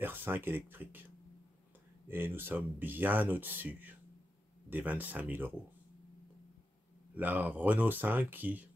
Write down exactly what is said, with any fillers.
R cinq électrique. Et nous sommes bien au-dessus des vingt-cinq mille euros. La Renault cinq qui,